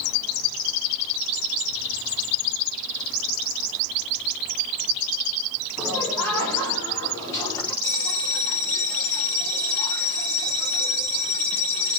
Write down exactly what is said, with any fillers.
(no speech)